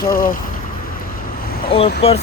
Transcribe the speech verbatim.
और पर्स